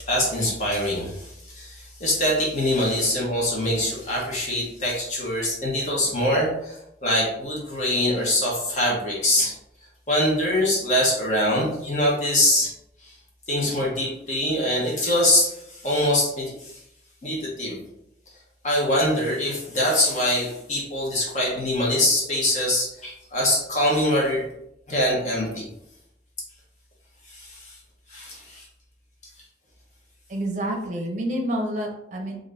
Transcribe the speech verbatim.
as inspiring. Aesthetic minimalism also makes you appreciate textures and details more, like wood grain or soft fabrics. When there's less around, you notice things more deeply and it feels almost med- meditative. I wonder if that's why people describe minimalist spaces as calming rather than empty. Exactly. Minimal, I mean,